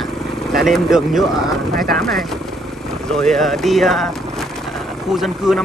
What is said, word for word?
đã lên đường nhựa hai mươi tám này, rồi đi khu dân cư năm